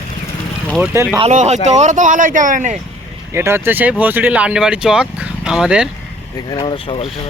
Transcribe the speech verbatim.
Hotel ভালো হয়তো, ওরা তো ভালো হইতে পারে না। এটা হচ্ছে সেই ভোসড়ি লান্ডিবাড়ি চক আমাদের, এখানে আমরা সকাল সকাল